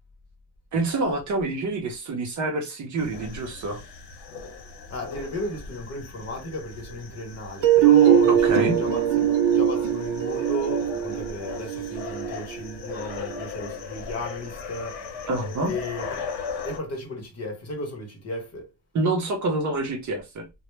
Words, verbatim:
E insomma, Matteo, mi dicevi che studi cyber security, giusto? Ah, nel vero io studio ancora informatica perché sono in triennale, però Ok. diciamo già bazzico, già bazzico nel mondo, conta che adesso ho finito un tirocinio come sai, lo security analyst Ah. e, e partecipo alle C T F. Sai cosa sono le C T F? Non so cosa sono le C T F.